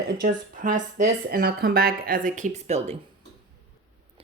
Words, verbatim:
Just press this and I'll come back as it keeps building.